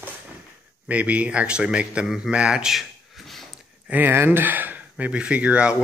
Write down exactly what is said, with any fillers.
maybe actually make them match, and maybe figure out